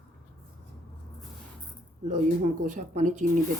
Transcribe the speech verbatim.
ਲੋ ਜੀ ਹੁਣ ਕੁਛ ਆਪਾਂ ਨੇ ਚੀਨੀ ਵਿੱਚ